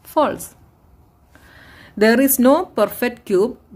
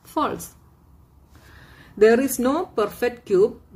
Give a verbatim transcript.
False. There is no perfect cube